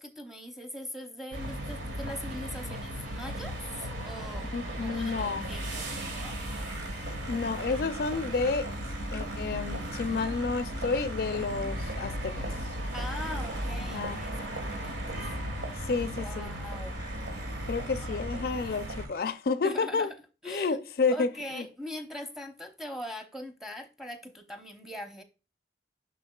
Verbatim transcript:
que tú me dices, ¿eso es de, de, de las civilizaciones mayas? ¿O cómo no? No, esos son de, eh, eh, si mal no estoy, de los aztecas. Ah, ok. Ah. Sí, sí, sí. Creo que sí, déjame lo checo. Sí. Ok, mientras tanto te voy a contar para que tú también viajes